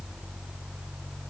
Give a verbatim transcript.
(no speech)